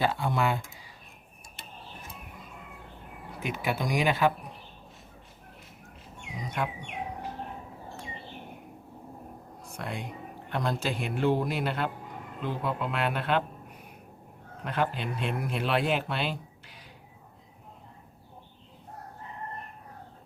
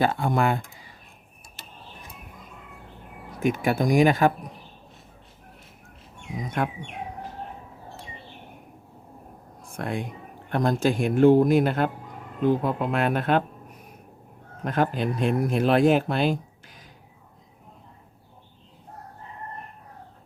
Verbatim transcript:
จะเอามาติดกับตรงนี้นะครับนะครับใส่ถ้ามันจะเห็นรูนี่นะครับรูพอประมาณนะครับนะครับเห็นเห็นเห็นรอยแยกไหม